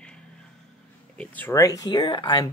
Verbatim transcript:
It's right here. I'm